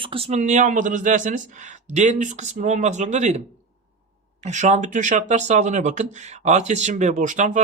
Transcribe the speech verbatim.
üst kısmını niye almadınız derseniz D'nin üst kısmını olmak zorunda değilim. Şu an bütün şartlar sağlanıyor bakın. A kesişim B boştan var.